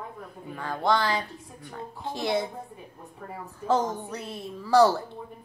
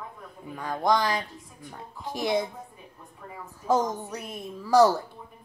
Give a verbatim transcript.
my wife, my kids. Holy moly.